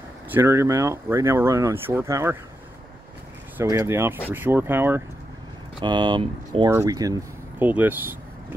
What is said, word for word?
Generator mount, right now we're running on shore power. So we have the option for shore power, um, or we can pull this